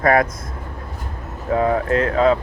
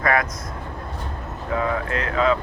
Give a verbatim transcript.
pads uh, uh,